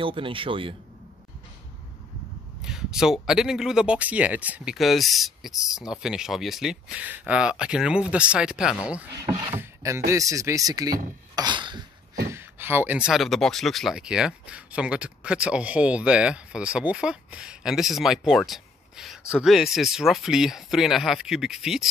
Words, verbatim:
Open and show you. So I didn't glue the box yet because it's not finished, obviously. Uh, I can remove the side panel, and this is basically uh, how inside of the box looks like, yeah? So I'm going to cut a hole there for the subwoofer, and this is my port. So this is roughly three and a half cubic feet